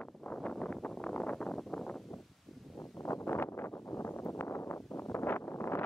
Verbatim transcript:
(no speech)